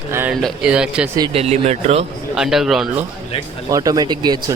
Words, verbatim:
and ఇది వచ్చేసి Delhi metro under ground లో ఆటోమేటిక్ గేట్స్